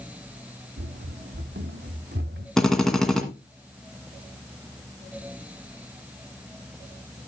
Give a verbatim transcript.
(no speech)